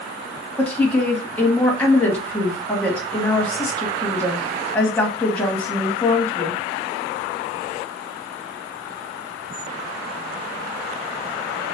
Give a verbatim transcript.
but he gave a more eminent proof of it in our sister kingdom, as Doctor Johnson informed me.